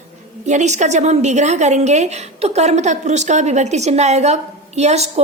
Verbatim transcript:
यानी इसका जब हम विग्रह करेंगे तो कर्म तत्पुरुष का विभक्ति चिन्ह आएगा यश को